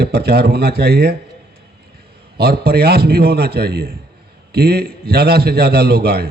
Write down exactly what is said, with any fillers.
प्रचार होना चाहिए और प्रयास भी होना चाहिए कि ज़्यादा से ज़्यादा लोग आएं।